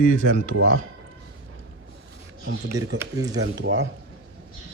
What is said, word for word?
U vingt-trois, on peut dire que U vingt-trois